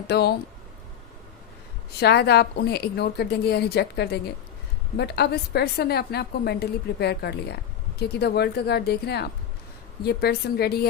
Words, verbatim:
तो शायद आप उन्हें इग्नोर कर देंगे या रिजेक्ट कर देंगे, बट अब इस पर्सन ने अपने आप को मेंटली प्रिपेयर कर लिया है, क्योंकि द वर्ल्ड का कार्ड देख रहे हैं आप, ये पर्सन रेडी है